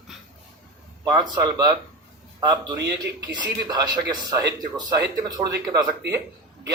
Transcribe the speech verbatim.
पाँच साल बाद आप दुनिया की किसी भी भाषा के साहित्य को, साहित्य में थोड़ी दिक्कत आ सकती है,